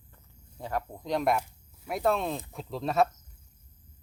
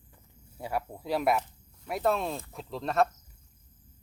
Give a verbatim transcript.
เนี่ยครับปลูกทุเรียนแบบไม่ต้องขุดหลุมนะครับ